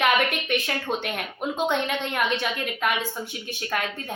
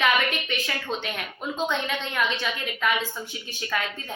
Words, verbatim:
diabetic patient होते हैं उनको कहीं ना कहीं आगे जाके इरेक्टाइल डिस्फंक्शन की शिकायत भी